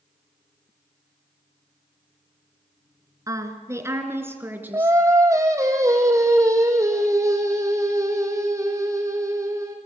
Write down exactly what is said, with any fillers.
Ah, they are my scourges.